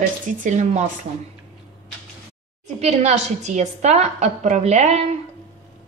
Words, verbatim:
растительным маслом. Теперь наше тесто отправляем